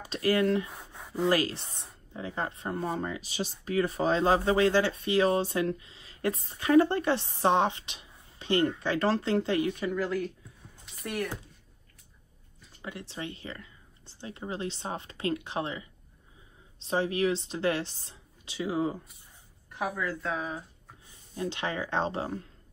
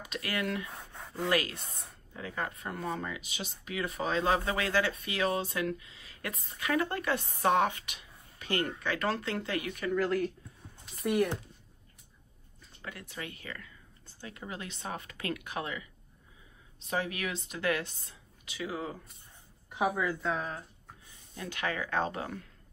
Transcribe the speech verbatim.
in lace that I got from Walmart. It's just beautiful. I love the way that it feels, and it's kind of like a soft pink. I don't think that you can really see it, but it's right here. It's like a really soft pink color. So I've used this to cover the entire album.